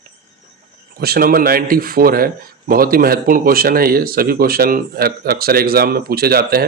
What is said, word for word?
Question number ninety four है, बहुत ही महत्वपूर्ण क्वेश्चन है ये, सभी क्वेश्चन अक्सर एग्जाम में पूछे जाते हैं।